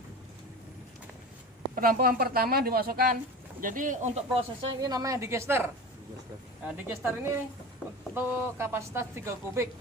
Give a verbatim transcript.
Penampungan pertama dimasukkan. Jadi untuk prosesnya ini namanya digester. Nah, digester ini untuk kapasitas tiga kubik.